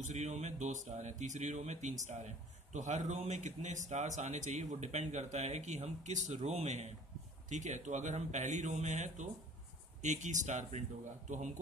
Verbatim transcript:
दूसरी रो में दो स्टार है, तीसरी रो में तीन स्टार है। तो हर रो में कितने स्टार्स आने चाहिए वो डिपेंड करता है कि हम किस रो में हैं, ठीक है। तो अगर हम पहली रो में हैं तो एक ही स्टार प्रिंट होगा, तो हमको